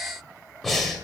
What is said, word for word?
(no speech)